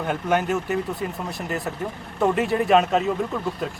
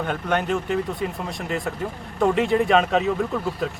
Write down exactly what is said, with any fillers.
Helpline ਦੇ ਉੱਤੇ ਵੀ ਤੁਸੀਂ ਇਨਫੋਰਮੇਸ਼ਨ ਦੇ ਸਕਦੇ ਹੋ। ਤੁਹਾਡੀ ਜਿਹੜੀ ਜਾਣਕਾਰੀ ਉਹ ਬਿਲਕੁਲ ਗੁਪਤ ਰੱਖੀ